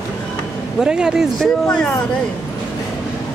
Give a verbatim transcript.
But they got these big old...